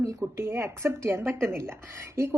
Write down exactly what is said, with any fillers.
ഈ കുട്ടിയെ അക്സെപ്റ്റ് ചെയ്യാൻ പറ്റുന്നില്ല. ഈ